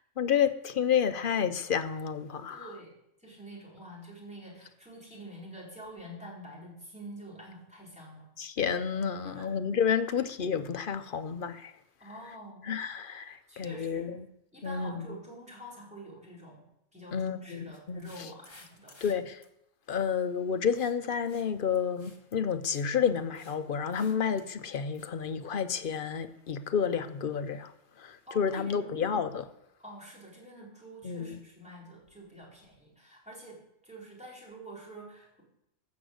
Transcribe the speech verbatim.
我这个听着也太香了吧。对，就是那种哇，就是那个猪蹄里面那个胶原蛋白的筋就，哎呦，太香了。天呐，我们这边猪蹄也不太好买，哦，感觉，确实，一般好像只有嗯中超才会有这种比较嗯，中式的肉啊什么的。对，呃，我之前在那个那种集市里面买到过，然后他们卖的巨便宜，可能一块钱一个两个这样，就哦，是他们都不要的。哦，是的，这边的猪确实嗯是卖的就比较便宜，而且就是，但是如果是